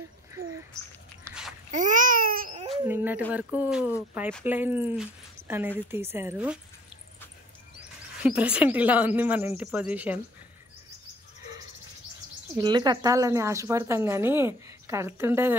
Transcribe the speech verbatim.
నిన్నటి వరకు pipe line అనేది తీశారు. ప్రజెంట్ ఇలా ఉంది మన ఇంటి పొజిషన్. ఇల్లు కట్టాలని ఆశపడతాం కానీ కడుతుంటే